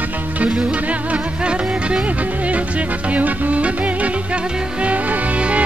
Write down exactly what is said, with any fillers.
Cu lumea care petrece, eu cu ei ca lângă mine.